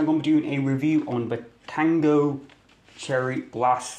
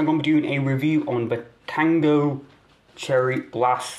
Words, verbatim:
I'm going to be doing a review on Botango Cherry Blast